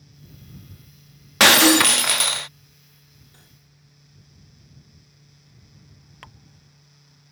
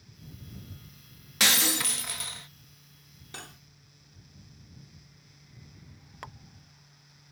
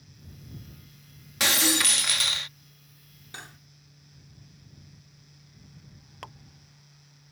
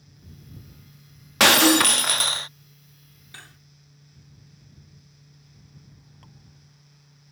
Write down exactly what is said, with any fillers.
(no speech)